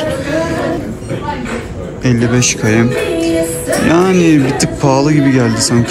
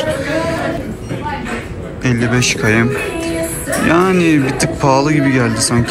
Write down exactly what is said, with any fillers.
elli beş kayem. Yani bir tık pahalı gibi geldi sanki.